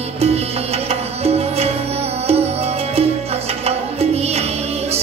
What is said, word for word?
(no speech)